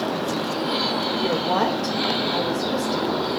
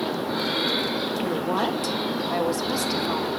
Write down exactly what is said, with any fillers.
You're what? I was mystified.